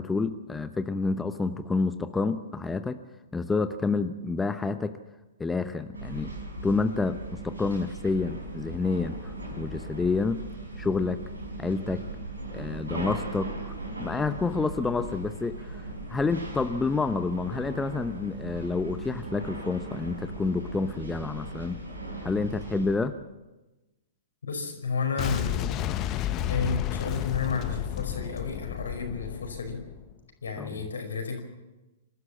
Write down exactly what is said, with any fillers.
طول فكره ان انت اصلا تكون مستقر في حياتك، انت تقدر تكمل بقى حياتك للاخر. يعني طول ما انت مستقر نفسيا ذهنيا وجسديا، شغلك، عيلتك، دراستك، بقى هتكون خلصت دراستك. بس هل انت طب بالمره بالمره هل انت مثلا لو اتيحت لك الفرصه ان انت تكون دكتور في الجامعه مثلا، هل انت هتحب ده؟ بص، هو انا يعني مش هقول ان انا ما عنديش الفرصه دي قوي، انا قريب من الفرصه دي. اه. يعني تقديراتي